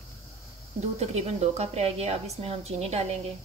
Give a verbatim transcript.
दूध तकरीबन दो कप रह गया। अब इसमें हम चीनी डालेंगे।